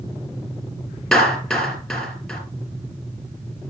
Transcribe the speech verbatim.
(no speech)